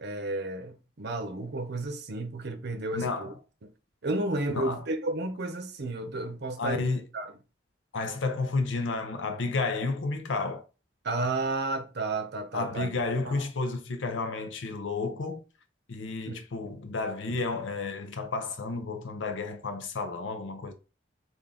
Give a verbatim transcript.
é, maluco, uma coisa assim, porque ele perdeu a esposa. Não, Eu não lembro, não. teve alguma coisa assim, eu, eu posso estar Aí, equivocado. aí você está confundindo a Abigail com Mical. Ah, tá, tá, A tá, tá. Abigail, que o esposo fica realmente louco. E, tipo, Davi, é, um- é, ele tá passando, voltando da guerra com Absalão, alguma coisa